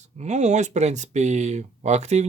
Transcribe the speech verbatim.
Ну, ось, в принципі, активні